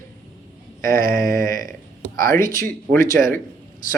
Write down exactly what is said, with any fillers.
அழித்து ஒழிச்சார்.